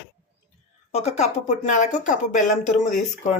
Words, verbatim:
ఒక cup పుట్నాలకు cup బెల్లం తురుము తీసుకోండి.